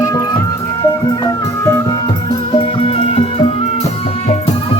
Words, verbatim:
(no speech)